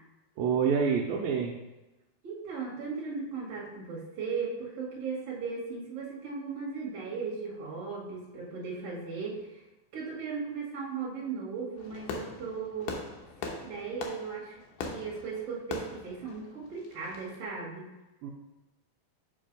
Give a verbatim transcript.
Oi, aí, tô bem. Então, eu tô entrando em contato com você porque eu queria saber assim se você tem algumas ideias de hobbies pra poder fazer, que eu tô querendo começar um hobby novo, mas eu tô sem ideias. Eu acho que as coisas que eu pesquisei são muito complicadas, sabe?